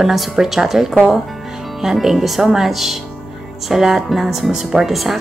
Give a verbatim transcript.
ng super chatter ko. Yan, thank you so much sa lahat ng sumusuporta sa akin.